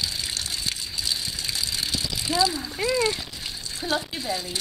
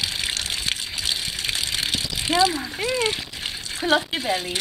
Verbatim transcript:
Come on. Pull up your belly.